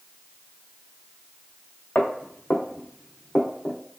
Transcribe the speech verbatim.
(no speech)